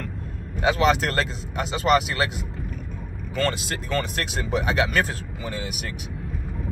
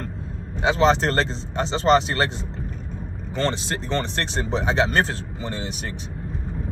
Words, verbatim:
That's why I still Lakers. That's why I see Lakers going to six, going to six, and but I got Memphis winning in six.